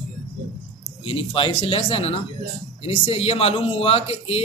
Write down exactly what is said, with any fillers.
यानी फाइव से less than है ना, यानी इससे ये मालूम हुआ कि